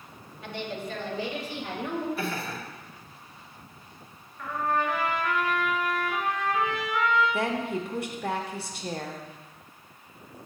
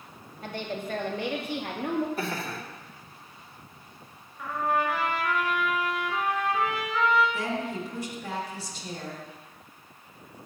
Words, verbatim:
Adele Sarah Mater, she had no Then he pushed back his chair.